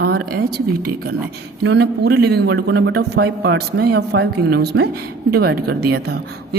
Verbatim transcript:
R H we take करना है। इन्होंने पूरे लिविंग वर्ल्ड को ना बेटा फाइव पार्ट्स में या फाइव किंगडम्स में डिवाइड कर दिया था।